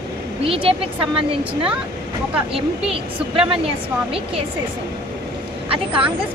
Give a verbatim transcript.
బీజేపీకి సంబంధించిన ఒక ఎంపీ సుబ్రహ్మణ్య స్వామి కేసు వేసింది. అది కాంగ్రెస్